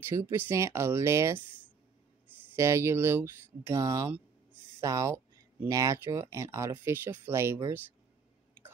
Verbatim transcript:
two percent or less cellulose, gum, salt, natural and artificial flavors,